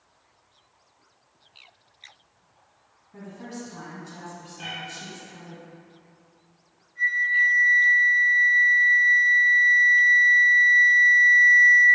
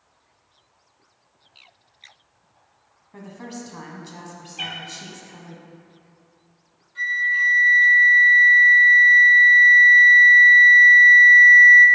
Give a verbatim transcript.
For the first time, Jasper saw her cheeks covered.